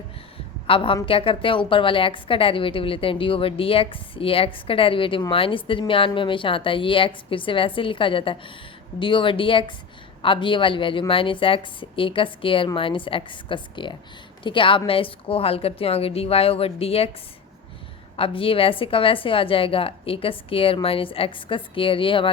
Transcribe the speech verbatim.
अब हम क्या करते हैं, ऊपर वाले x का डेरिवेटिव लेते हैं, डी ओवर डी एक्स। ये x का डेरिवेटिव माइनस दरमियान में हमेशा आता है, ये x फिर से वैसे लिखा जाता है, डी ओवर डी एक्स। अब ये वाली वैल्यू माइनस एक्स ए का स्केयर माइनस एक्स का स्केयर, ठीक है। अब मैं इसको हल करती हूँ आगे, D Y over D x. अब ये वैसे का वैसे आ जाएगा, ए का स्केयर माइनस एक्स का स्केयर, ये हमारा